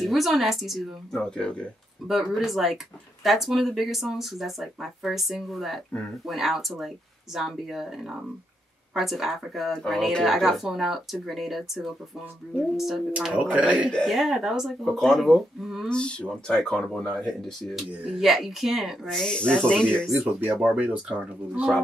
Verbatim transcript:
Rude's on Nasty too. Oh, okay, okay. But Rude is like, that's one of the bigger songs because that's like my first single that mm-hmm. went out to like Zambia and um parts of Africa, Grenada. Oh, okay, okay. I got flown out to Grenada to go perform Rude and stuff at Carnival. Okay. Like, yeah, that was like a For Carnival? Mm-hmm. Shoot, I'm tight. Carnival not hitting this year. Yeah, yeah you can't, right? We that's dangerous. To be, we were supposed to be at Barbados Carnival. Oh.